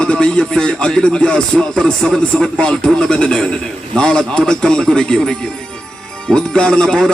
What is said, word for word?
B F A അഖിലേന്ത്യാ super sevens football ടൂർണമെന്റിന് നാളെ തുടക്കം കുറിക്കും. ഉദ്ഘാടന